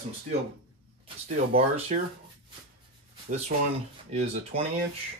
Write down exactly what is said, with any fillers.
Some steel steel bars here. This one is a twenty inch